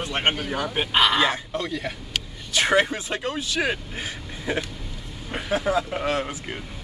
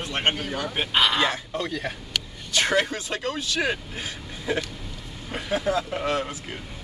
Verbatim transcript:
Like under the armpit. Yeah. Oh yeah. Trey was like, oh shit. uh, it was good.